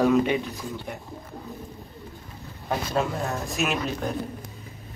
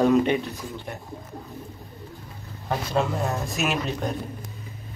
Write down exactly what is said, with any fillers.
அது மட்டும் எடுத்து செஞ்சுட்டேன். அடுத்து நம்ம சீனி புளிப்பாரு